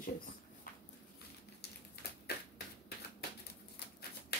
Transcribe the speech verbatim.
stitches.